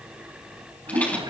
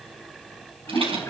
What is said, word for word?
(no speech)